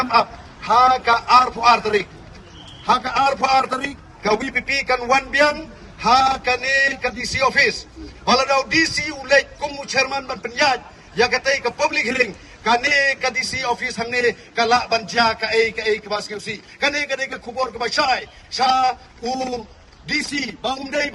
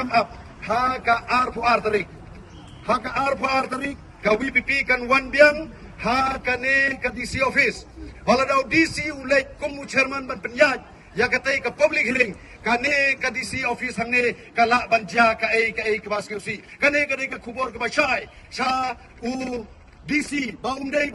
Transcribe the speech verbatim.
up haga arpo arterik haga arpo arterik kawipipikan wanbiang haga ne ka D C office wala daw D C ulay kumu chairman ban penyaj ya katay ka public hearing kane ka D C office hangne kala banja ka ay ka ay ka baskeusi kane kane ka kubor ka basay sa u D C baumday